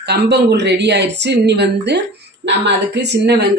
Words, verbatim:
கம்பங்கூழ் ready ஆயிடுச்சு. இன்னி வந்து நம்ம அதுக்கு சின்ன வெங்காயம்